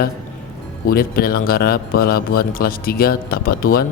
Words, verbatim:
Unit penyelenggara pelabuhan kelas tiga Tapatuan